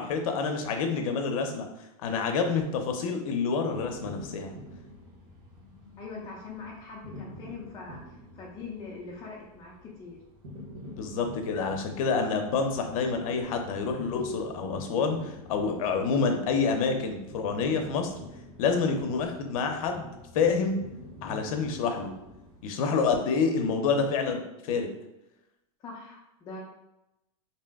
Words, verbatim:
حيطه، انا مش عاجبني جمال الرسمه، انا عجبني التفاصيل اللي ورا الرسمه نفسها. ايوه انت عشان معاك حد كان فاهم ف... فدي اللي فرقت معاك كتير. بالظبط كده. علشان كده انا بنصح دايما اي حد هيروح الاقصر او اسوان او عموما اي اماكن فرعونيه في مصر لازم يكون واخد معاه حد فاهم علشان يشرح له يشرح له قد ايه الموضوع ده فعلا فارق. صح. ده